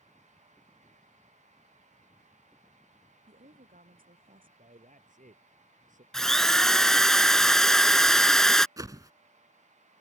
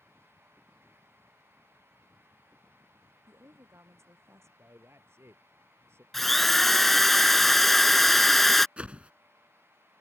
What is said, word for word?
The overgarments were fast. So that's it.